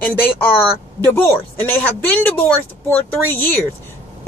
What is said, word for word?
and they are divorced, and they have been divorced for three years.